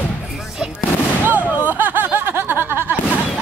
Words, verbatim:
Oh!